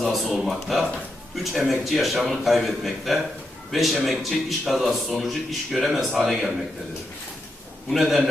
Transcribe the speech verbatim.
kazası olmakta. üç emekçi yaşamını kaybetmekte. beş emekçi iş kazası sonucu iş göremez hale gelmektedir. Bu nedenle